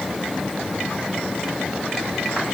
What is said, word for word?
(no speech)